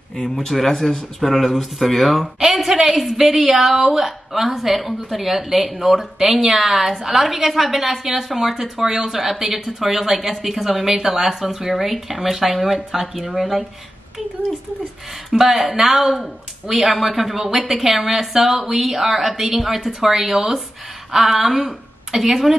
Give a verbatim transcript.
Y muchas gracias, espero les guste este video. In today's video, vamos a hacer un tutorial de norteñas. A lot of you guys have been asking us for more tutorials or updated tutorials, I guess, because when we made the last ones, we were very camera shy and we weren't talking and we were like, okay, do this, do this. But now we are more comfortable with the camera, so we are updating our tutorials. Um, if you guys want to